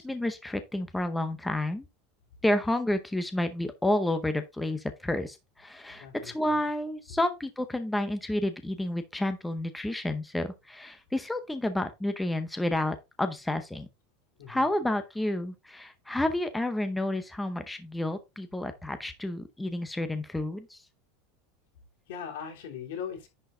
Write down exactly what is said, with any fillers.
been restricting for a long time, their hunger cues might be all over the place at first. That's why some people combine intuitive eating with gentle nutrition, so they still think about nutrients without obsessing. How about you? Have you ever noticed how much guilt people attach to eating certain foods? Yeah, actually, you know, it's